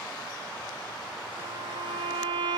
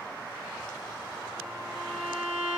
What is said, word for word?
(no speech)